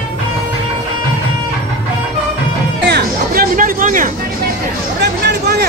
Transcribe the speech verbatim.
அப்படியே முன்னாடி போங்க, அப்படியே முன்னாடி போங்க.